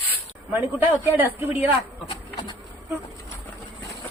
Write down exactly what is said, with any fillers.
മണിക്കുട്ട ഒറ്റ ഡസ്ക് പിടിക്കടാ.